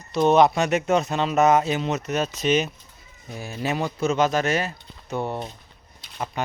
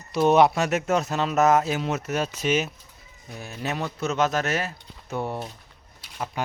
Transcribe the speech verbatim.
তো আপনারা দেখতে পাচ্ছেন আমরা এই মুহূর্তে যাচ্ছি নেমতপুর বাজারে। তো আপনার